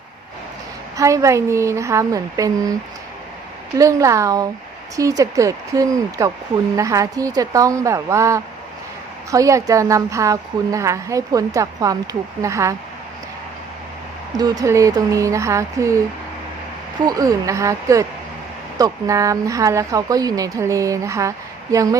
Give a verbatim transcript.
ไพ่ใบนี้นะคะเหมือนเป็นเรื่องราวที่จะเกิดขึ้นกับคุณนะคะที่จะต้องแบบว่าเขาอยากจะนำพาคุณนะคะให้พ้นจากความทุกข์นะคะดูทะเลตรงนี้นะคะคือผู้อื่นนะคะเกิดตกน้ำนะคะแล้วเขาก็อยู่ในทะเลนะคะยังไม่